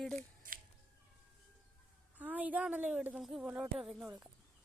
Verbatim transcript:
വീട് ആ ഇതാണല്ലോ വീട്. നമുക്ക് ഇവിടോട്ട് എറിഞ്ഞു കൊടുക്കാം.